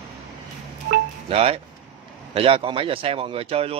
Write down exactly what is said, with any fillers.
Đấy. Bây giờ còn mấy giờ xe mọi người chơi luôn.